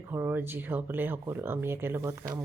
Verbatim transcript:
ঘৰৰ যিসকলে সকলো আমি একেলগত কাম